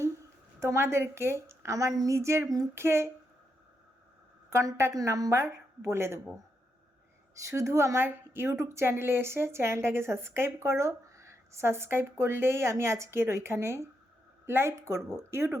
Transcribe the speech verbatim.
তোমাদেরকে আমার নিজের মুখে কন্ট্যাক্ট নাম্বার বলে দেব। শুধু আমার ইউটিউব চ্যানেলে এসে চ্যানেলটাকে সাবস্ক্রাইব করো। সাবস্ক্রাইব করলেই আমি আজকের ওইখানে লাইভ করব ইউটিউব